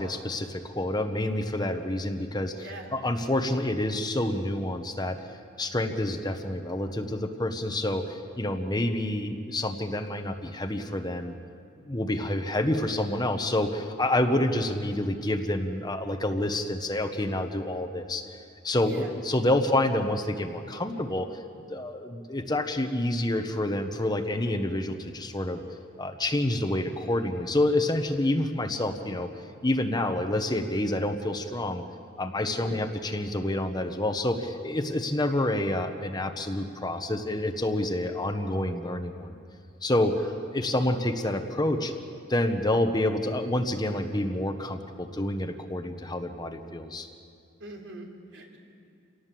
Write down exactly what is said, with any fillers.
a specific quota, mainly for that reason, because uh, unfortunately it is so nuanced that strength is definitely relative to the person. So, you know, maybe something that might not be heavy for them will be hea- heavy for someone else. So I, I wouldn't just immediately give them uh, like a list and say, okay, now do all this. So, Yeah. so they'll find that once they get more comfortable, uh, it's actually easier for them, for like any individual, to just sort of uh, change the weight accordingly. So essentially, even for myself, you know, even now, like let's say in days I don't feel strong, um, I certainly have to change the weight on that as well. So it's it's never a uh, an absolute process. It, it's always a ongoing learning one. So if someone takes that approach, then they'll be able to uh, once again like be more comfortable doing it according to how their body feels. Mhm.